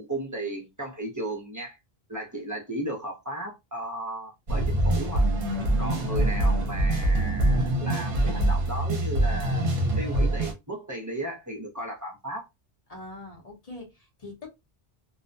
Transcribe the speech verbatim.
cung tiền trong thị trường nha là chỉ là chỉ được hợp pháp uh, bởi chính phủ thôi. Còn người nào mà làm cái hành động đó như là tiêu hủy tiền, mất tiền đi á thì được coi là phạm pháp. À, ok. Thì tức